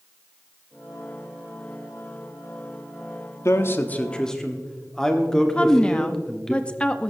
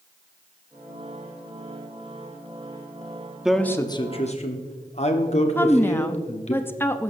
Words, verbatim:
Sir, said Sir Tristram, I will go to the Come field now, and do let's out with